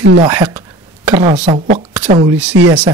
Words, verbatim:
اللاحق كرس وقته للسياسة